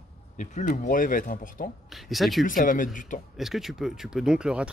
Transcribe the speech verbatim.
Et plus le bourrelet va être important, et, ça, et tu, plus tu ça peux... va mettre du temps. Est-ce que tu peux, tu peux donc le rattraper?